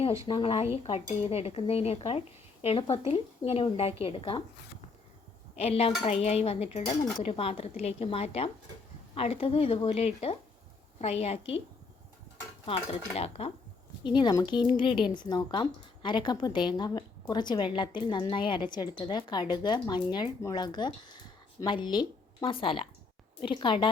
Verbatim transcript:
കഷ്ണങ്ങളായി cut ചെയ്തെടുക്കുന്നതിനേക്കാൾ എളുപ്പത്തിൽ ഇങ്ങനെ ഉണ്ടാക്കിയെടുക്കാം. എല്ലാം ഫ്രൈ ആയി വന്നിട്ടുണ്ട്. നമുക്കൊരു പാത്രത്തിലേക്ക് മാറ്റാം. അടുത്തത് ഇതുപോലെ ഇട്ട് ഫ്രൈ ആക്കി പാത്രത്തിലാക്കാം. ഇനി നമുക്ക് ഇൻഗ്രീഡിയൻസ് നോക്കാം. അരക്കപ്പ് തേങ്ങ കുറച്ച് വെള്ളത്തിൽ നന്നായി അരച്ചെടുത്തത്, കടുക്, മഞ്ഞൾ, മുളക്, മല്ലി, മസാല. ഒരു കടായി